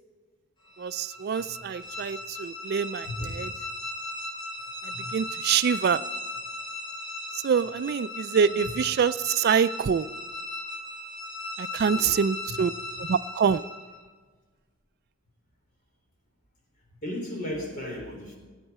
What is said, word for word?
Because once I try to lay my head, I begin to shiver. So, I mean, it's a, a vicious cycle I can't seem to overcome. A little lifestyle modification